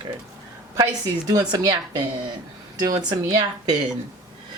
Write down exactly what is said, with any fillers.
Pisces, doing some yapping. Doing some yapping.